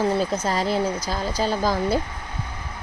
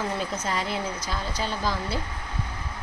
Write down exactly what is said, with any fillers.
మీకు శారీ అనేది చాలా చాలా బాగుంది.